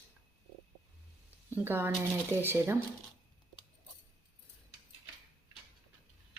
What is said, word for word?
ఇంకా ఆనియన్ అయితే వేసేద్దాం.